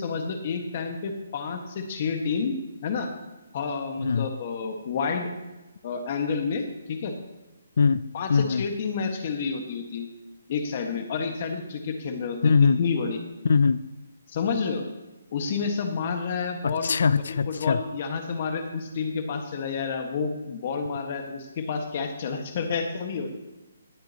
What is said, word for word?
समझ लो एक टाइम पे पांच से छह टीम है ना, हाँ, हम्म मतलब वाइड एंगल में, ठीक है, हम्म पांच से हम्म छह टीम मैच खेल रही होती होती एक साइड में, और एक साइड में क्रिकेट खेल रहे होते हम्म हैं हम्म इतनी बड़ी, हम्म, हम्म। समझ रहे हो, उसी में सब मार रहा है बॉल, अच्छा कभी अच्छा अच्छा। फुटबॉल यहाँ से मार रहे हैं तो उस टीम के पास चला जा रहा है, वो बॉल मार रहा है तो उसके पास कैच चला जा रहा है, ऐसा भी हो रहा है।